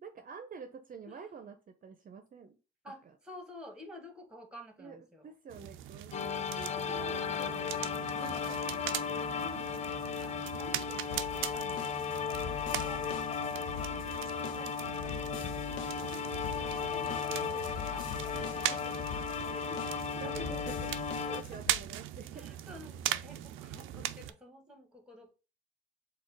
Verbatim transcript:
なんか編んでる途中に迷子になっちゃったりしません？なんあ、かそうそう、今どこか分かんなくなるんでね、すよ。ですよね、これ。そうなんですよ。え、ここ、あ、こっていうか、そもそもここど